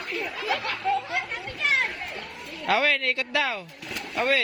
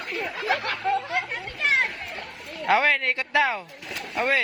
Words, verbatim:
Awin, ikot daw. Awin.